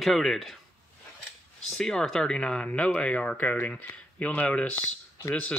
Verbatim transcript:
Coated. C R thirty-nine, no A R coating. You'll notice this is